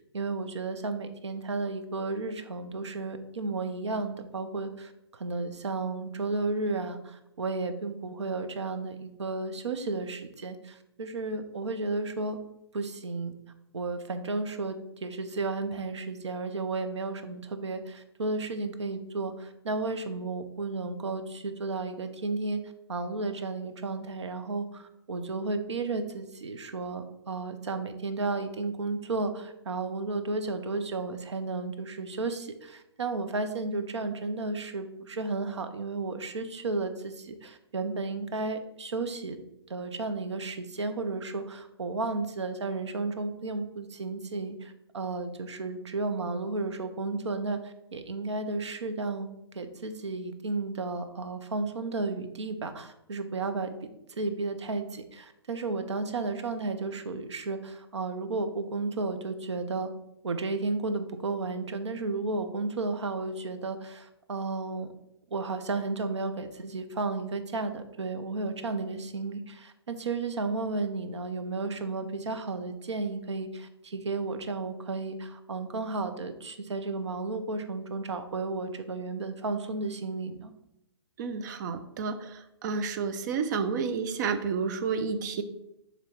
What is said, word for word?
因为我觉得像每天他的一个日程都是一模一样的，包括可能像周六日啊，我也并不会有这样的一个休息的时间。就是我会觉得说不行，我反正说也是自由安排时间，而且我也没有什么特别多的事情可以做，那为什么我不能够去做到一个天天忙碌的这样的一个状态？然后我就会逼着自己说，呃，像每天都要一定工作，然后工作多久多久我才能就是休息。但我发现就这样真的是不是很好，因为我失去了自己原本应该休息的这样的一个时间，或者说我忘记了像人生中并不仅仅呃，就是只有忙碌或者说工作，那也应该的适当给自己一定的呃放松的余地吧，就是不要把逼自己逼得太紧。但是我当下的状态就属于是，呃，如果我不工作，我就觉得我这一天过得不够完整；但是如果我工作的话，我又觉得，嗯、我好像很久没有给自己放一个假的，对，我会有这样的一个心理。那其实就想问问你呢，有没有什么比较好的建议可以提给我，这样我可以嗯更好的去在这个忙碌过程中找回我这个原本放松的心理呢？嗯，好的。呃，首先想问一下，比如说一天